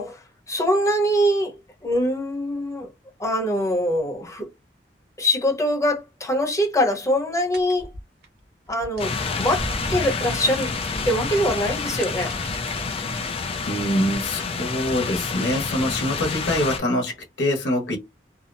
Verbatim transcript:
そんなに、うーん、あの、ふ仕事が楽しいからそんなに、あの、待ってるらっしゃるってわけではないんですよね。うーん、そうですね。その仕事自体は楽しくて、すごくい